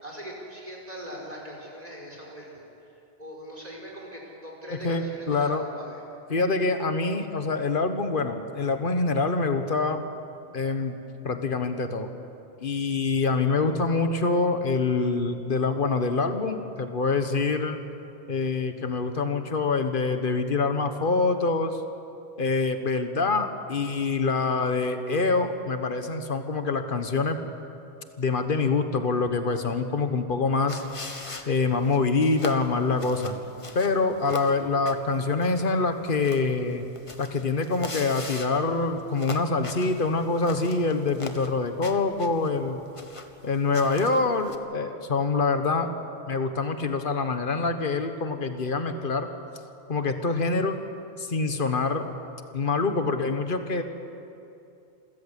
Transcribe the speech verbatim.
hace que tú sientas la- las canciones en esa vuelta. O no sé, dime como que tu top tres Es de que, canciones de ese álbum, a ver. claro, fíjate que a mí, o sea, el álbum, bueno, el álbum en general me gusta em, prácticamente todo. Y a mí me gusta mucho el, de la, bueno, del álbum, te puedo decir eh, que me gusta mucho el de Debí tirar más fotos, eh, Verdad y la de E O, me parecen, son como que las canciones de más de mi gusto, por lo que pues son como que un poco más, eh, más moviditas, más la cosa. Pero a la vez las canciones esas en las que las que tiende como que a tirar como una salsita, una cosa así, el de Pitorro de Coco, el, el Nueva York, eh, son la verdad, me gusta mucho y o sea, la manera en la que él como que llega a mezclar como que estos géneros sin sonar maluco, porque hay muchos que